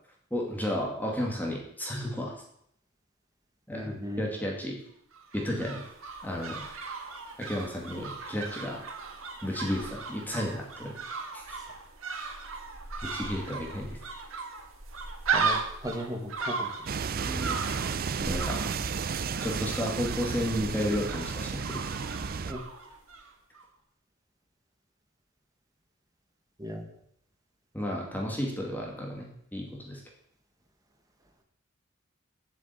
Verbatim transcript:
お、じゃあ、秋山さんにサイコパス。うん、キラッチキラッチ言ったじゃん。あの、秋山さんにキラッチがブチギレてたって言ってたじゃん。ブチギレてはいないんです。あ、初めての方かもしれない。ちょっとした方向性に似たような感じがします。うん、いや。まあ、楽しい人ではあるからね、いいことですけど。